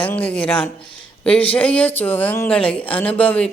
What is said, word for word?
விளங்குகிறான். விஷய சுகங்களை அனுபவி